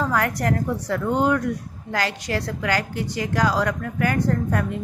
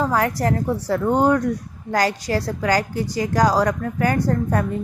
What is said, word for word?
हमारे चैनल को ज़रूर लाइक शेयर सब्सक्राइब कीजिएगा और अपने फ्रेंड्स एंड फैमिली